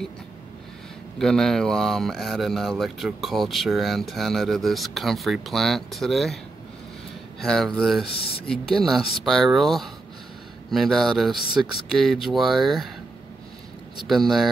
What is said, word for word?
Gonna um, add an electroculture antenna to this comfrey plant today. Have this Egina spiral made out of six gauge wire. It's been there